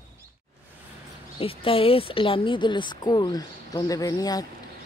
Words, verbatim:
Esta es la middle school, donde venía